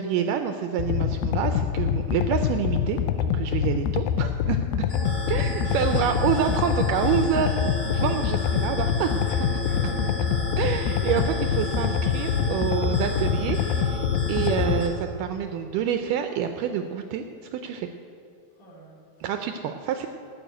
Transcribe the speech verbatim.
Et là, dans ces animations-là, c'est que bon, les places sont limitées, donc je vais y aller tôt. Ça ouvre à onze heures trente, donc à onze heures vingt, je serai là-bas. Et en fait, il faut s'inscrire aux ateliers et euh, ça te permet donc de les faire et après de goûter ce que tu fais. Gratuitement. Ça, c'est